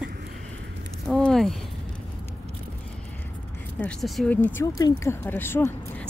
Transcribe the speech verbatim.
Ой. Так что сегодня тепленько, хорошо.